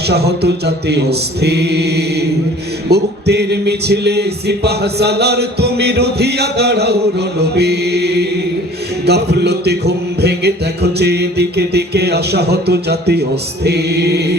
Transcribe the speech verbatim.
শহত জাতি অস্থির মুক্তির মিছিলে সিপাহ সালার তুমি রুধিয়া দাঁড়াও রণবীর গাফলতি ঘুম ভেঙে দেখো যে দিকে দিকে আশাহত জাতি অস্থির।